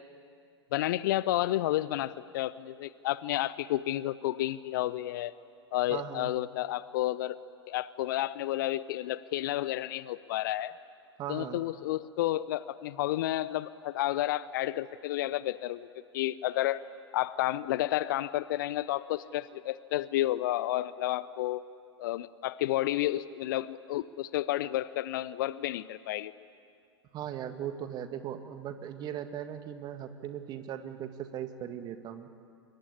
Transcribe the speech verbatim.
बनाने के लिए आप और भी हॉबीज बना सकते हो अपने, जैसे आपने आपकी कुकिंग कुकिंग की हॉबी है, और हाँ हाँ अगर मतलब आपको अगर आपको मतलब आपने बोला अभी कि मतलब खेलना वगैरह नहीं हो पा रहा है, हाँ तो हाँ मतलब उस उसको मतलब अपनी हॉबी में मतलब अगर आप ऐड कर सके तो ज्यादा बेहतर होगा, क्योंकि अगर आप काम लगातार काम करते रहेंगे तो आपको स्ट्रेस स्ट्रेस भी होगा, और मतलब आपको अ, आपकी बॉडी भी उस मतलब उ- उसके अकॉर्डिंग वर्क करना वर्क भी नहीं कर पाएगी। हाँ यार वो तो है देखो, बट ये रहता है ना कि मैं हफ्ते में तीन चार दिन तो एक्सरसाइज कर ही लेता हूँ।